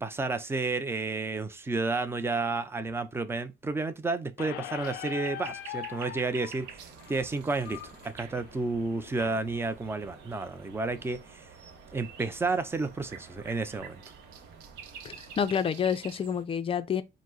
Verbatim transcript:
pasar a ser eh, un ciudadano ya alemán propi- propiamente tal, después de pasar una serie de pasos, ¿cierto? No es llegar y decir, tienes cinco años, listo, acá está tu ciudadanía como alemán. No, no, igual hay que empezar a hacer los procesos en ese momento. No, claro, yo decía así como que ya tiene